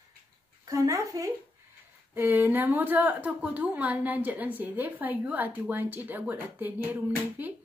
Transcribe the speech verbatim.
Kanafi namoota tokkotu maal naan jedhan seetee fayyoo ati waan cidha godhattee heerumnee fi